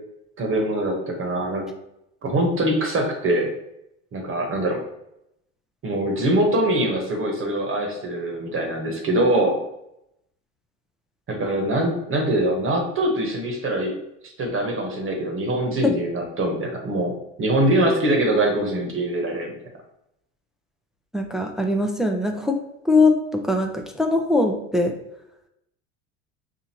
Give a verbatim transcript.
食べ物だったかな。なんか本当に臭くて、なんかなんだろう。もう地元民はすごいそれを愛してるみたいなんですけど、だからなん、なんていうの、納豆と一緒にしたら、したらダメかもしれないけど、日本人に納豆みたいな。もう、日本人は好きだけど外国人受け入れられるみたいな。なんかありますよね。なんか北欧とかなんか北の方って